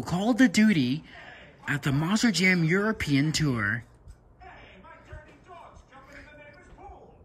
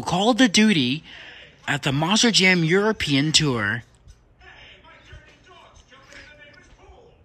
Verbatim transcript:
Call of Duty at the Monster Jam European Tour.